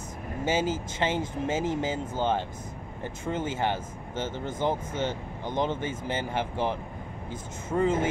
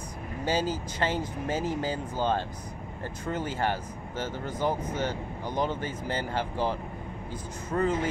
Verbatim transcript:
many changed many men's lives. It truly has. The, the results that a lot of these men have got is truly